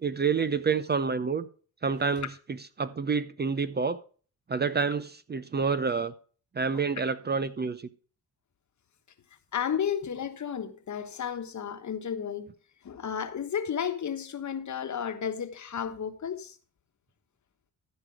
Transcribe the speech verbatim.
It really depends on my mood. Sometimes it's upbeat indie pop, other times it's more uh, ambient electronic music. Ambient electronic, that sounds uh, intriguing. Uh, is it like instrumental or does it have vocals?